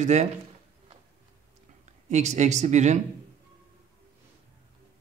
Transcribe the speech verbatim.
de x eksi birin